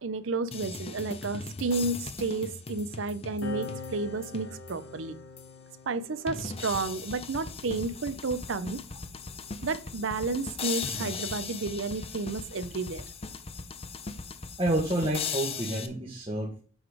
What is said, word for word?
in a closed vessel, like a steam stays inside and makes flavors mix properly. Spices are strong but not painful to tongue. That balance makes Hyderabadi biryani famous everywhere. I also like how biryani is served